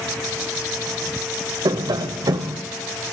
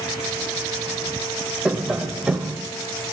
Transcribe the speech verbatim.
(no speech)